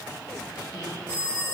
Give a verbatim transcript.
(no speech)